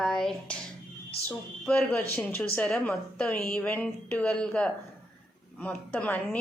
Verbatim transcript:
Right, సూపర్గా వచ్చింది చూసారా. మొత్తం ఈవెంటువల్గా మొత్తం అన్నీ